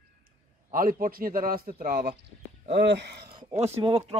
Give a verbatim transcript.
ali počinje da raste trava. E, osim ovog